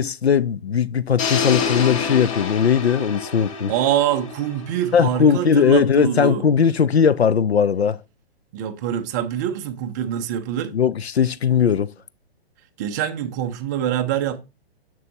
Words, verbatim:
Sizle büyük bir patates alıp fırında bir şey yapıyordu. Neydi? Onun ismini unuttum. Aa, kumpir, Heh, harika kumpir. Evet evet, hatırlattın sen onu. kumpiri çok iyi yapardın bu arada. Yaparım. Sen biliyor musun kumpir nasıl yapılır? Yok işte, hiç bilmiyorum. Geçen gün komşumla beraber yaptık.